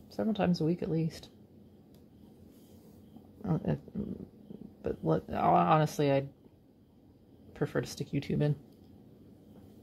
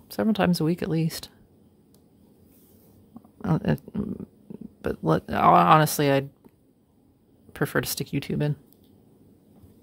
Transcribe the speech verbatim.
several times a week at least. Uh, it, but let, honestly, I'd prefer to stick YouTube in.